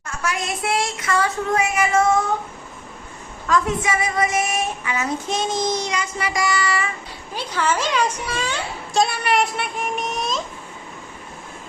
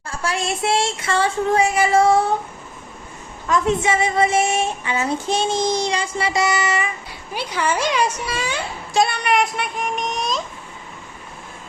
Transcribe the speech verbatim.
পাপার এসেই খাওয়া শুরু হয়ে গেল অফিস যাবে বলে। আর আমি খেয়ে নি রাসনাটা। তুমি খাবে রাসনা? চলো আমরা রাসনা খেয়ে নি।